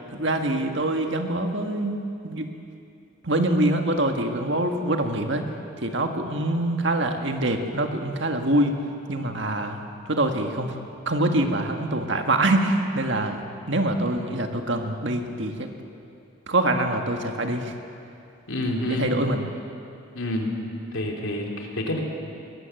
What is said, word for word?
Thực ra thì tôi gắn bó với với nhân viên của tôi thì gắn bó với đồng nghiệp ấy thì nó cũng khá là êm đẹp, nó cũng khá là vui, nhưng mà với tôi thì không không có chi mà hắn tồn tại mãi nên là nếu mà tôi nghĩ là tôi cần đi thì chắc có khả năng là tôi sẽ phải đi ừ. để thay đổi mình. Ừ. thì thì thì cái